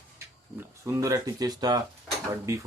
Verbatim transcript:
সুন্দর একটি চেষ্টা, বাট